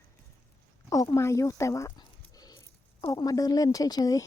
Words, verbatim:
ออกมาอยู่แต่ว่าออกมาเดินเล่นเฉยๆ